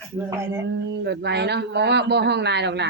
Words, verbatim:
เบิดไวเนาะบ่บ่ห้องลายดอกล่ะ